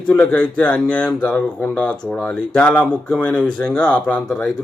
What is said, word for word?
రైతులకైతే అన్యాయం జరగకుండా చూడాలి. చాలా ముఖ్యమైన విషయంగా ఆ ప్రాంత రైతులు